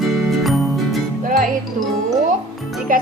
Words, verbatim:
Setelah itu